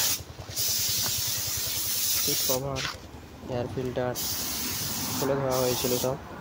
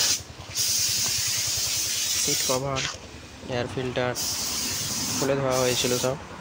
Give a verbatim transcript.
Seat cover, air filter খুলে দেওয়া হয়েছিল সব।